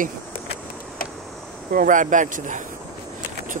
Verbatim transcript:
We're gonna ride back to the to